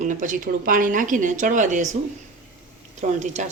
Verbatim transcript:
અને પછી થોડું પાણી નાખીને ચડવા દઈશું ત્રણ થી ચાર